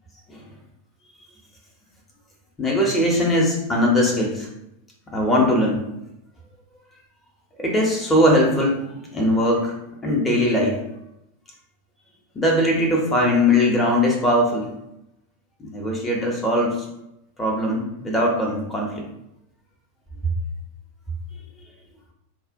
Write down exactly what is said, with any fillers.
Negotiation is another skill I want to learn. It is so helpful in work and daily life. The ability to find middle ground is powerful. Negotiator solves problem without con- conflict.